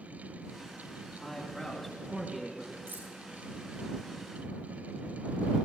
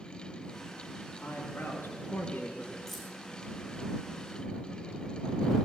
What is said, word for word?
Eyebrows coordinated with